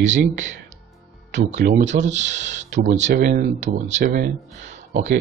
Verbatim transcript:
increasing two kilometers, two point seven, two point seven. Okay,